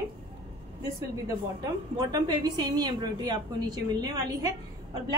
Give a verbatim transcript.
This will be the bottom. Bottom पे भी same ही embroidery आपको नीचे मिलने वाली है और ब्लैक